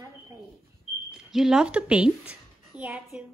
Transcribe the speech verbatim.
You love to paint? Yeah, to